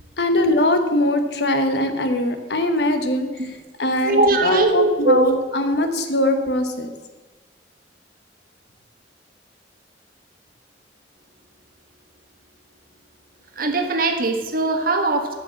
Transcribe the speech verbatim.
and a lot more trial and error, I imagine, and word of mouth, a much slower process. Uh, definitely. So, how often?